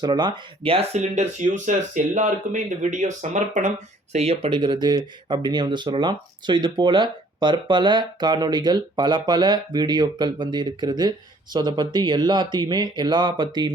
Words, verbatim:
சொல்லலாம். Case cylinders users எல்லாருக்குமே இந்த வீடியோ சமர்ப்பணம் செய்யப்படுகிறது அப்படின்னு வந்து சொல்லலாம். ஸோ இது போல் பற்பல காணொளிகள், பல பல வீடியோக்கள் வந்து இருக்கிறது. ஸோ அதை பற்றி எல்லாத்தையுமே எல்லா பற்றியுமே